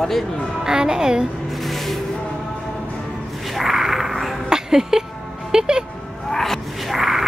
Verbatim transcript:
Why didn't you? I know.